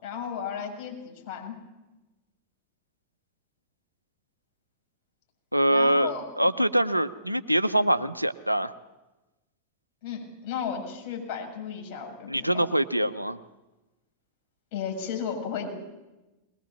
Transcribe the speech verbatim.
然后我要来跌子船。然呃，后，啊，对，但是因为叠的方法很简单，嗯，那我去百度一下，我就你真的会知道。叠吗？诶，其实我不会